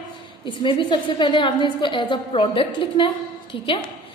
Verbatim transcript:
इसमें भी सबसे पहले आपने इसको एज अ प्रोडक्ट लिखना है, ठीक है।